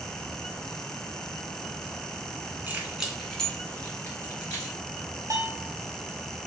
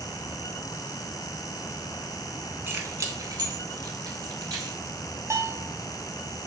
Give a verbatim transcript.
(no speech)